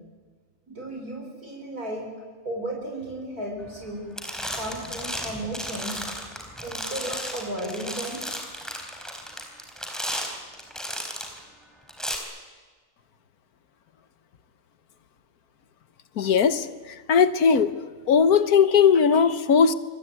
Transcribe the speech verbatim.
Do you feel like overthinking helps you confront emotions instead of avoiding them? Yes, I think overthinking, you know, forces